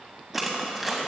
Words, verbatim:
(no speech)